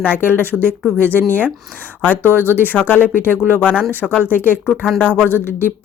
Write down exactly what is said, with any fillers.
নারকেলটা শুধু একটু ভেজে নিয়ে হয়তো যদি সকালে পিঠেগুলো বানান, সকাল থেকে একটু ঠান্ডা হবার যদি ডিপ